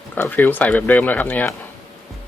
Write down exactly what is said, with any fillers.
ก็ฟิวใส่แบบเดิมเลยครับเนี่ย